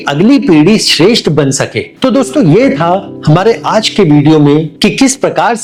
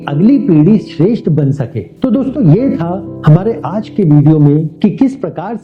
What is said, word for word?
अगली पीढ़ी श्रेष्ठ बन सके। तो दोस्तों ये था हमारे आज के वीडियो में कि किस प्रकार